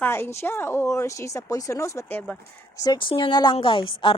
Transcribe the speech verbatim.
nakakain siya or she's a poisonous, whatever. Search nyo na lang guys.